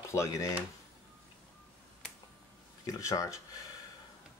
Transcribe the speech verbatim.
plug it in, get a charge.